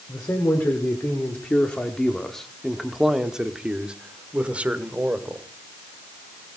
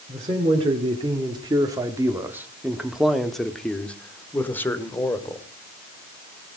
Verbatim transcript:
The same winter the Athenians purified Delos, in compliance, it appears, with a certain oracle.